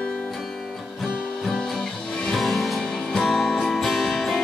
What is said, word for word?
(no speech)